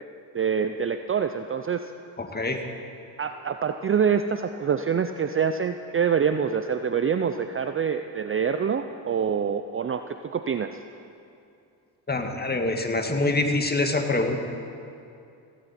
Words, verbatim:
de, de lectores. Entonces, okay. a, a partir de estas acusaciones que se hacen, ¿qué deberíamos de hacer? ¿Deberíamos dejar de, de leerlo o, o no? ¿Qué, ¿Tú qué opinas? La madre, güey, se me hace muy difícil esa pregunta.